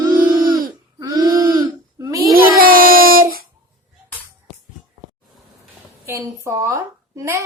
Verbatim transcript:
Mirror. N for net.